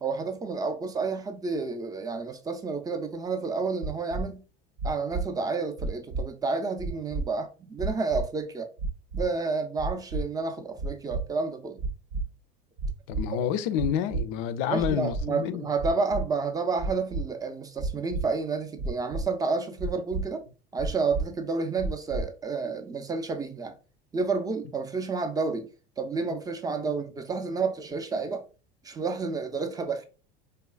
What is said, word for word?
هو هدفهم الأول، بص أي حد يعني مستثمر وكده بيكون هدفه الأول إن هو يعمل إعلانات ودعاية لفرقته. طب الدعاية دي هتيجي منين بقى؟ بنهائي أفريقيا، ب- معرفش إن أنا آخد أفريقيا، الكلام ده كله. طب ما هو وصل للنهائي، ما ده عمل ماشي، ما المطلوب ما- منه. ما ده بقى ما ده بقى هدف ال- المستثمرين في أي نادي في الدنيا. يعني مثلا تعالى شوف ليفربول كده، عايشة قلت لك الدوري هناك بس، آه، مثال شبيه يعني. ليفربول ما بيفرقش معاها الدوري. طب ليه ما بيفرقش معاها الدوري؟ بتلاحظ إنها ما بتشتريش لعيبة؟ مش ملاحظ إن إدارتها بخ